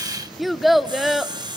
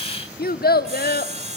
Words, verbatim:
You go, girl.